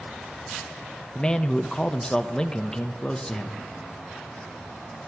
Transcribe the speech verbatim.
The man who had called himself Lincoln came close to him.